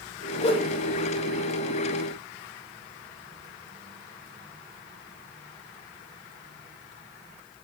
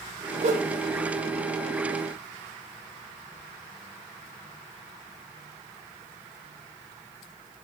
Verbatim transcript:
(no speech)